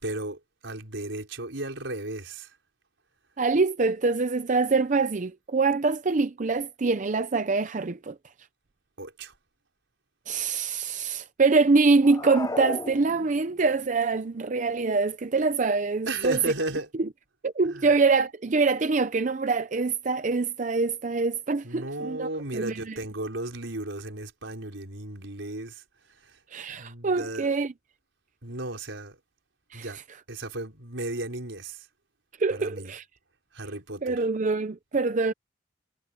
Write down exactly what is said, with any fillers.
pero al derecho y al revés. Ah, listo, entonces esto va a ser fácil. ¿Cuántas películas tiene la saga de Harry Potter? Ocho. Pero ni, ni contaste la mente, o sea, en realidad es que te la sabes así. Yo hubiera, yo hubiera tenido que nombrar esta, esta, esta, esta. No, No, mira, yo bueno, tengo los libros en español y en inglés. ok. Da- No, o sea, ya, esa fue media niñez para mí, Harry Potter. Perdón, perdón.